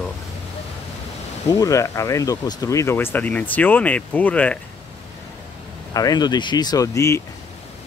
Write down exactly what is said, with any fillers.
Pur avendo costruito questa dimensione e pur avendo deciso di